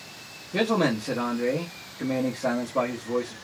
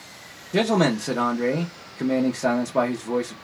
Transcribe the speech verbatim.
Gentlemen, said Andre, commanding silence by his voice of